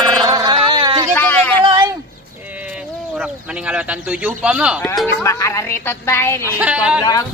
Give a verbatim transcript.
Sige, sige, Jaloy. Eh, urak maningalawatan tujuh pa mo. Wis makararitot ba ini?